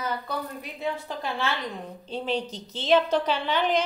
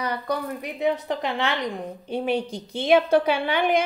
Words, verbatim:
Ακόμη βίντεο στο κανάλι μου. Είμαι η Κική από το κανάλι